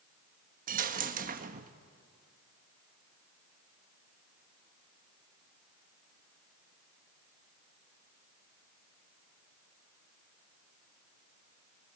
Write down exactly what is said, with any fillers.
(no speech)